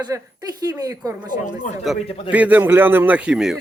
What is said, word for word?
Ти хімією кормиш. Підемо глянемо на хімію.